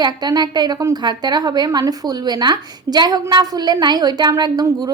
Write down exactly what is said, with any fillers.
একটা না একটা এরকম ঘাড়তেরা হবে, মানে ফুলবে না। যাই হোক, না ফুললে নাই, ওইটা আমরা একদম গুঁড়ো